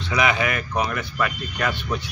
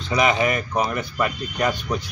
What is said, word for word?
दूसरा है कांग्रेस पार्टी क्या सोच